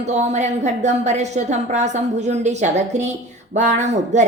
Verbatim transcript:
തോമരം ഖഡ്ഗം പരശ്വതം പ്രാസം ഭുജുണ്ടി ശതഘ്നി ബാണമുദ്ഗര